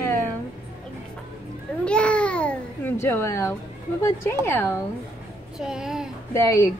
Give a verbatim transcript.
Joel. Joel. What about J L? J. There you go.